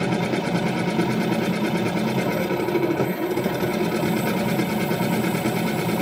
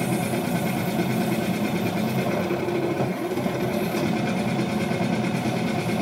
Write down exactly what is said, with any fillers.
(no speech)